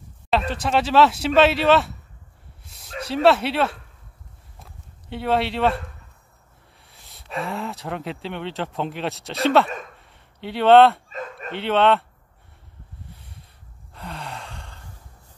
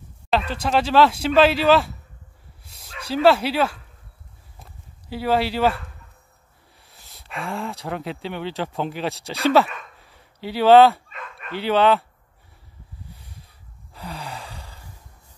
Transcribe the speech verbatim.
야, 쫓아가지 마. 신바 이리 와. 신바 이리 와. 이리 와 이리 와. 아, 저런 개 때문에 우리 저 번개가 진짜. 신바 이리 와. 이리 와. 하...